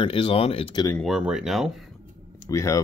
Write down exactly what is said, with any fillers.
Is on. It's getting warm right now. We have